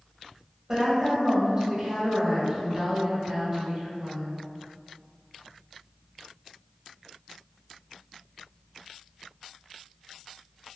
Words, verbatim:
But at that moment the cat arrived and Dolly went down to meet her mother.